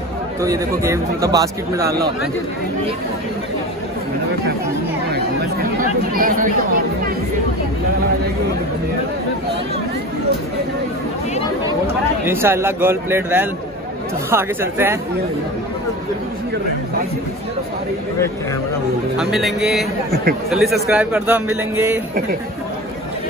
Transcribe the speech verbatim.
तो ये देखो गेम मतलब बास्केट में डालना होता है। इंशाल्लाह गोल प्लेड वेल। तो आगे चलते हैं, हम मिलेंगे। जल्दी सब्सक्राइब कर दो, हम मिलेंगे।